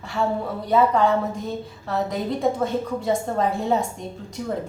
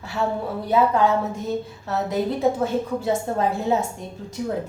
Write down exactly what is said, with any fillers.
हा या काळामध्ये दैवी तत्व हे खूप जास्त वाढलेलं असते पृथ्वीवरती.